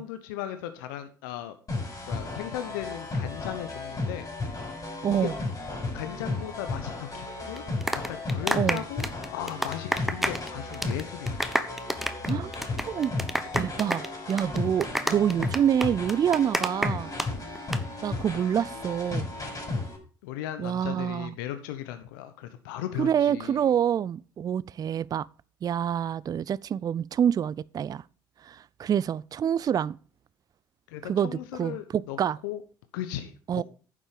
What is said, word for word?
한도 지방에서 자란 어 뭐야 생산되는 간장의 종류인데 이게 어. 간장보다 맛이 더 깊고 약간 덜 어. 짜고 아 맛이 되게 아주 예술이야. 대박. 야, 너, 너 요즘에 요리하나 봐. 나 그거 몰랐어. 요리하는 남자들이 와. 매력적이라는 거야. 그래서 바로 그래, 배웠지. 그럼. 오, 대박. 야, 너 여자친구 엄청 좋아하겠다, 야. 그래서 청수랑 그래서 그거 넣고 청수를 볶아. 넣고 그치 어, 볶